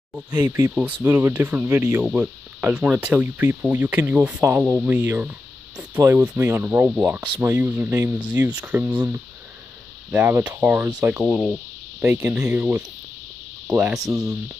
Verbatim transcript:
Hey people, it's a bit of a different video, but I just want to tell you people, you can go follow me or play with me on Roblox. My username is UseCrimson. The avatar is like a little bacon here with glasses and